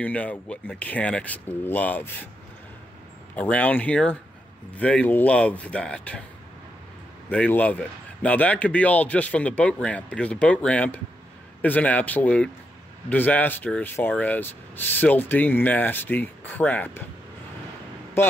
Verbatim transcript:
You know what mechanics love. Around here, they love that. They love it. Now that could be all just from the boat ramp, because the boat ramp is an absolute disaster as far as silty, nasty crap. But